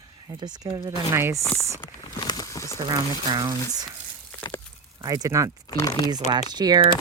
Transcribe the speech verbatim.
I just give it a nice, just around the crowns. I did not feed these last year.